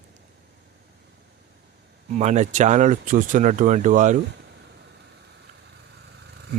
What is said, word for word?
మన ఛానల్ చూస్తున్నటువంటి వారు